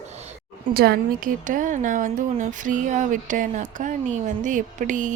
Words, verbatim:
ஜான்வி கிட்ட நான் வந்து உன்னை ஃப்ரீயாக விட்டேனாக்கா நீ வந்து எப்படி